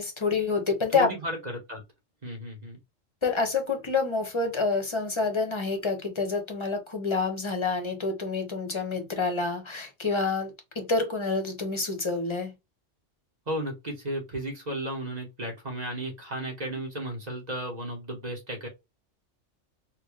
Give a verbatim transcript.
थोडी होते. पण ते आप थोडीफार करतात. हं, हं, हं. तर असं कुठलं मोफत अ, संसाधन आहे का, की त्याचा तुम्हाला खूप लाभ झाला आणि तो तुम्ही तुमच्या मित्राला किंवा इतर कोणाला तो तुम्ही सुचवलाय? हो, नक्कीच. हे फिजिक्स वल्लाह म्हणून एक प्लॅटफॉर्म आहे आणि खान अकॅडमीचं म्हणसाल तर वन ऑफ द बेस्ट अकॅ